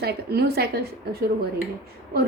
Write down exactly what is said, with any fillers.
cycle new cycle शुरू हो रही है और